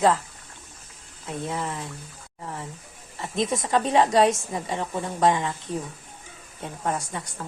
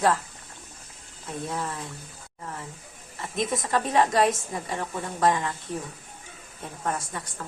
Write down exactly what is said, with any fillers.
Ayan. Ayan. At dito sa kabila guys, nag-ano ko ng banana Q. Yan, para snacks na